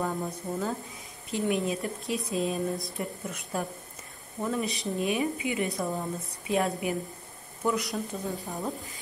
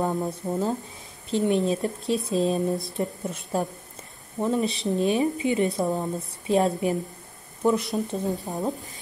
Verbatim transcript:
Оны пельмен етіп кесеміз төрт бұрыштап. Оның ішіне пюре саламыз. Пияз бен бұрышын тұзын салып